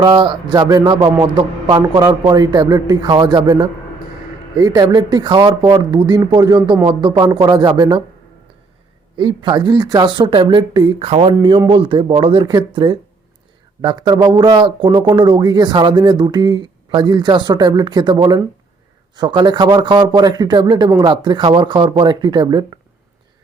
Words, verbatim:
করা যাবে না বা মদ্যপান করার পর এই ট্যাবলেটটি খাওয়া যাবে না। এই ট্যাবলেটটি খাওয়ার পর দুদিন পর্যন্ত মদ্যপান করা যাবে না। এই ফ্লাজিল চারশো ট্যাবলেটটি খাওয়ার নিয়ম বলতে বড়দের ক্ষেত্রে ডাক্তারবাবুরা কোনো কোনো রোগীকে সারাদিনে দুটি ফ্লাজিল চারশো ট্যাবলেট খেতে বলেন। সকালে খাবার খাওয়ার পর একটি ট্যাবলেট এবং রাত্রে খাবার খাওয়ার পর একটি ট্যাবলেট।